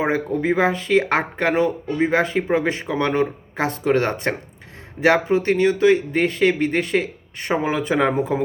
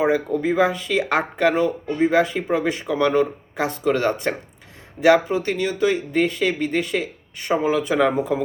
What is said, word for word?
এক অভিবাসী আটকানো, অভিবাসী প্রবেশ কমানোর কাজ করে যাচ্ছেন, যা প্রতিনিয়তই দেশে বিদেশে সমালোচনার মুখোমুখি।